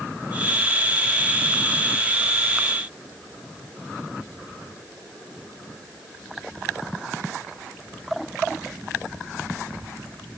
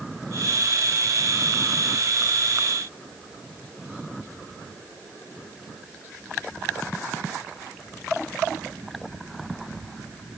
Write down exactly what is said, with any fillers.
(no speech)